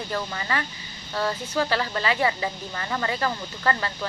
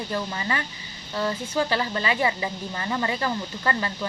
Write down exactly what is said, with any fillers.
sejauh mana e, siswa telah belajar dan di mana mereka membutuhkan bantuan